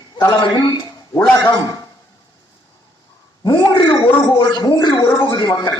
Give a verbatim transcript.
தலைமையில் உலகம் மூன்றில் ஒரு மூன்றில் ஒரு பகுதி மக்கள்